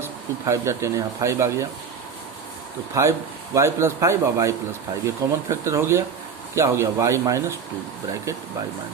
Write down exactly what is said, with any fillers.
to five या ten, यहाँ five आ गया तो फाइव वाई प्लस फाइव और वाई प्लस फाइव, ये कॉमन फैक्टर हो गया, क्या हो गया Y minus two bracket Y minus